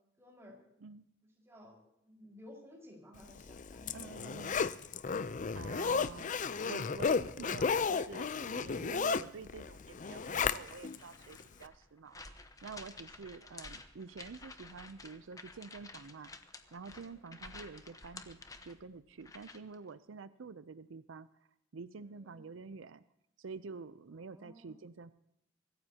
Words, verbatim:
哥们儿，嗯。不是叫，嗯，刘洪锦吗？好像是。我对这种颜色我也抓水比较时髦。那我只是呃以前是喜欢，比如说是健身房嘛，然后健身房它会有一些班就就跟着去，但是因为我现在住的这个地方离健身房有点远，所以就没有再去哦。健身